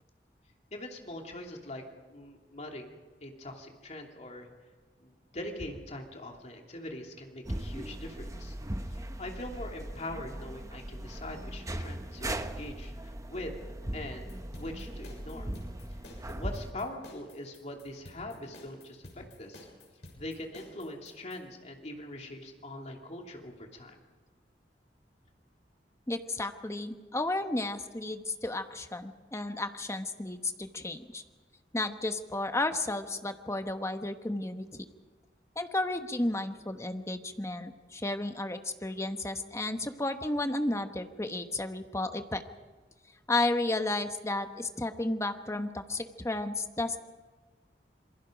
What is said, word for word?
Even small choices like m- mudding a toxic trend or dedicating time to offline activities can make a huge difference. I feel more empowered knowing I can decide which trend to engage with and which to ignore. What's powerful is what these habits don't just affect us, they can influence trends and even reshape online culture over time. Exactly. Awareness leads to action, and actions leads to change, not just for ourselves but for the wider community. Encouraging mindful engagement, sharing our experiences, and supporting one another creates a ripple effect. I realized that stepping back from toxic trends does